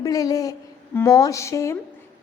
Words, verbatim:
ബൈബിളിലെ മോശയും